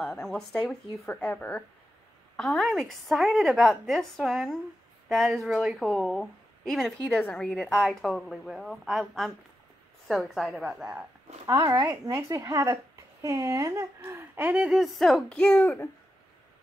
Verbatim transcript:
love and will stay with you forever. I'm excited about this one. That is really cool. Even if he doesn't read it, I totally will. I, I'm so excited about that. All right, next we have a pen, and it is so cute.